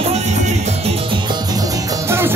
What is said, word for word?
(no speech)